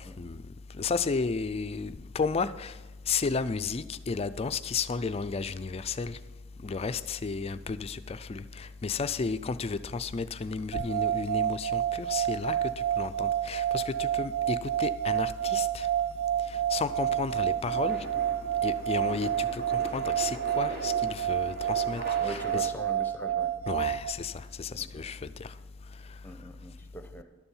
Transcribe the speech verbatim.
Ça, c'est, pour moi, c'est la musique et la danse qui sont les langages universels. Le reste, c'est un peu de superflu. Mais ça, c'est quand tu veux transmettre une, émo- une, une émotion pure, c'est là que tu peux l'entendre. Parce que tu peux écouter un artiste sans comprendre les paroles et, et, on- et tu peux comprendre c'est quoi ce qu'il veut transmettre. Oui, tu Et c'est- ressens le message, ouais. Ouais, c'est ça, c'est ça ce que je veux dire. Mm, mm, mm, tout à fait.